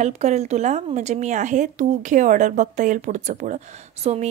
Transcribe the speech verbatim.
Help करेल तुला, म्हणजे मी आहे, तू घे ऑर्डर, बघता येईल पुढचं पुढं. सो मी